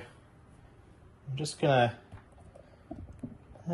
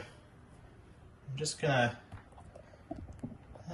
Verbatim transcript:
I'm just gonna